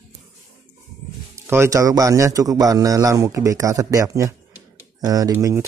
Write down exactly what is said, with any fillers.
Thôi chào các bạn nhé, chúc các bạn làm một cái bể cá thật đẹp nhé. À, để mình